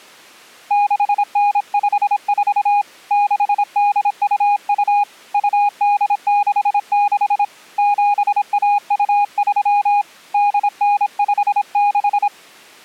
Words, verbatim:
(no speech)